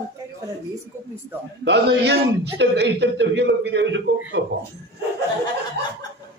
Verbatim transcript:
Kijk, van het lezen komt niet staan. Dan een stuk interview op je kop gevallen.